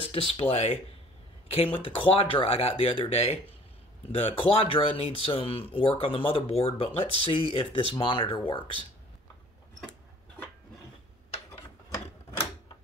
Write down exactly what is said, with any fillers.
display. Came with the Quadra I got the other day. The Quadra needs some work on the motherboard, but let's see if this monitor works.